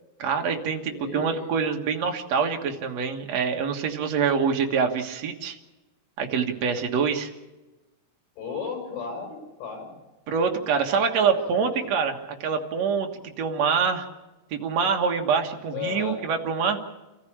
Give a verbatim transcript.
Cara, e tem tipo, tem umas coisas bem nostálgicas também. É, eu não sei se você já jogou o G T A Vice City, aquele de P S dois. Oh, claro, claro. Pronto, cara. Sabe aquela ponte, cara? Aquela ponte que tem o mar, tipo, o mar ou embaixo, tipo um rio Aham. que vai pro mar.